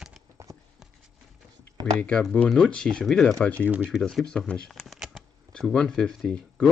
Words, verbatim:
Mega Bonucci, schon wieder der falsche Jugendspieler, das gibt's doch nicht. zwei hundert fünfzig. Go.